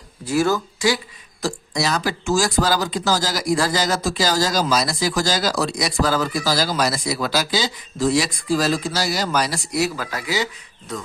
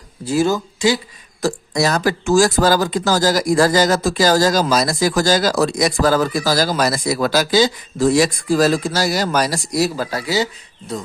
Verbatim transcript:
Zero, ठीक। तो यहाँ पे टू एक्स बराबर कितना हो जाएगा, इधर जाएगा तो क्या हो जाएगा माइनस एक हो जाएगा, और एक्स बराबर कितना हो जाएगा माइनस एक बटा के दो। एक्स की वैल्यू कितना आ गया माइनस एक बटा के दो।